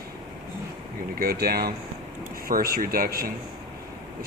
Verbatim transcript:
You're going to go down, first reduction.